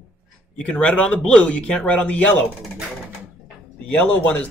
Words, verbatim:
You can write it on the blue. You can't write on the yellow. The yellow one is